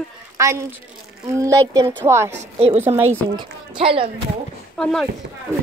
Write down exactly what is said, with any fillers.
and make them twice. It was amazing. Tell them more. I know.